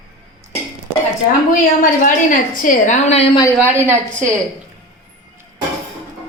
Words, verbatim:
આ જાંબુ એ અમારી વાડીના જ છે, રાવણા અમારી વાડીના જ છે.